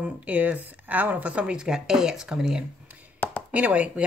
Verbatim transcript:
is, I don't know, for some reason got ads coming in. Anyway, we got